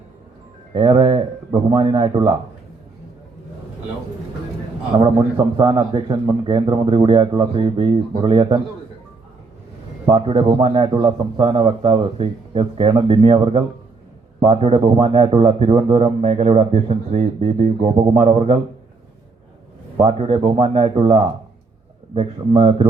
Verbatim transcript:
ഏറെ ബഹുമാന്യനായിട്ടുള്ള നമ്മുടെ മുൻ സംസ്ഥാന അധ്യക്ഷൻ, മുൻ കേന്ദ്രമന്ത്രി കൂടിയായിട്ടുള്ള ശ്രീ ബി മുരളിയേട്ടൻ, പാർട്ടിയുടെ ബഹുമാന്യനായിട്ടുള്ള സംസ്ഥാന വക്താവ് ശ്രീ എസ് കേണൽ ലിന്നി അവർകൾ, പാർട്ടിയുടെ ബഹുമാന്യനായിട്ടുള്ള തിരുവനന്തപുരം മേഖലയുടെ അധ്യക്ഷൻ ശ്രീ ബി ബി ഗോപകുമാർ അവർകൾ, പാർട്ടിയുടെ ബഹുമാന്യനായിട്ടുള്ള